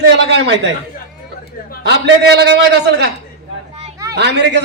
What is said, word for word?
याला काय माहित आहे? आपल्या याला काय माहित असेल का? अमेरिकेत